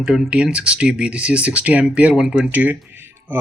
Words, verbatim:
one twenty and sixty B. This is sixty ampere, one twenty